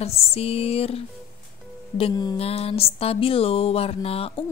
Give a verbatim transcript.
Persir dengan stabilo warna ungu.